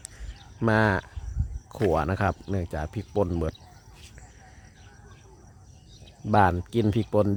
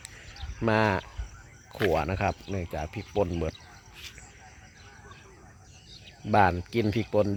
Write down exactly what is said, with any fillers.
มาขั่วนะครับเนื่องจากพริกป่นหมดบ้านกินพริกป่น